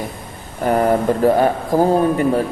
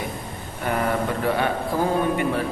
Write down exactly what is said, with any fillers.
uh, berdoa, kamu mau memimpin